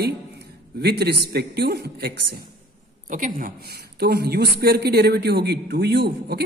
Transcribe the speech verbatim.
With respect to x है। Okay हाँ, तो यू स्क्वायर की डेरिवेटिव होगी टू यू। ओके